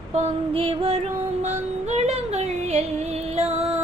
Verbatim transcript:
பொங்கி வரும் மங்களங்கள் எல்லாம்